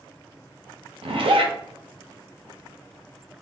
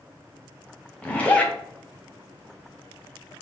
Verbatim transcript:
(no speech)